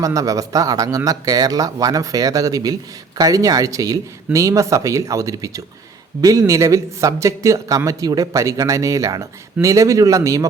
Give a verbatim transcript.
എന്ന വ്യവസ്ഥ അടങ്ങുന്ന കേരള വനം ഭേദഗതി ബിൽ കഴിഞ്ഞ ആഴ്ചയിൽ നിയമസഭയിൽ അവതരിപ്പിച്ചു. ബിൽ നിലവിൽ സബ്ജക്റ്റ് കമ്മിറ്റിയുടെ പരിഗണനയിലാണ്. നിലവിലുള്ള നിയമ